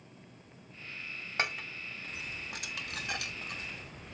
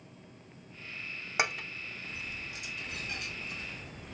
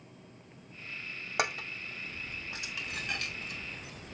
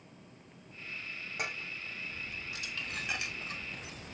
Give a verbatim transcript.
(no speech)